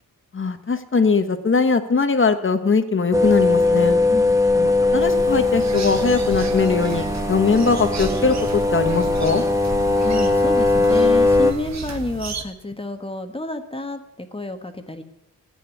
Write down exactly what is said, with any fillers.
ああ、確かに雑談や集まりがあると雰囲気も良くなりますね。新しく入った人が早く馴染めるように他のメンバーが気をつけることってありますか？はい、そうですね。新メンバーには活動後どうだったって声をかけたり、